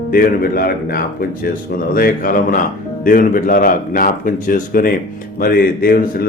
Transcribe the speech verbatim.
దేవుని బిడ్డలారా జ్ఞాపకం చేసుకుని ఉదయకాలమున దేవుని బిడ్డలారా జ్ఞాపకం చేసుకుని మరి దేవుని